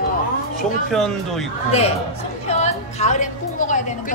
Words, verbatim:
송편도 있고. 네, 송편 가을엔 꼭 먹어야 되는 거.